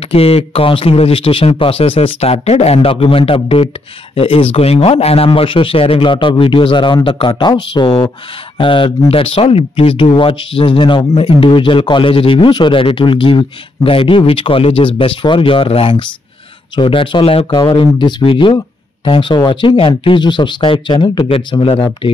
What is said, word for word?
के counseling registration process has started and document update is going on, and I'm also sharing a lot of videos around the cutoff. So uh, that's all. Please do watch, you know, individual college review so that it will give guide you which college is best for your ranks. So that's all I have covered in this video. Thanks for watching, and please do subscribe channel to get similar updates.